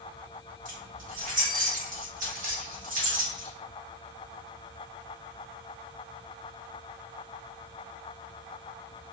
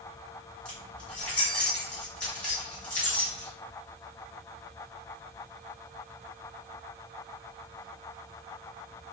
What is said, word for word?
(no speech)